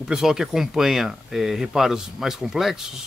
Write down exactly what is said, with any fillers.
o pessoal que acompanha é, reparos mais complexos